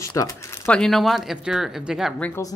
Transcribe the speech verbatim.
stuff. But you know what? If they're if they got wrinkles